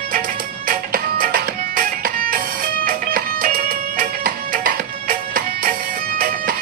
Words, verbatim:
(no speech)